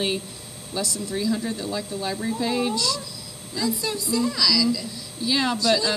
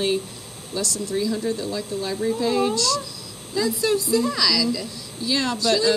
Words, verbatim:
less than three hundred that like the library page. Aww, that's so sad. Mm-hmm. Yeah, but. Uh,